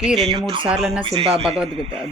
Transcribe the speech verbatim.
రెండు మూడు సార్లు అన్నా సింబా భగవద్గీత